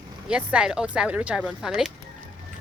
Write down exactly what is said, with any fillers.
Yes side, outside with the Richard Brown family.